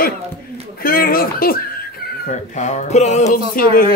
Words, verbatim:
Current power. Put on those T V.